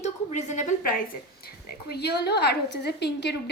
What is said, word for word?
তো খুব রিজনেবল প্রাইসে। দেখো ইয়েলো আর হচ্ছে যে পিঙ্কের উপরে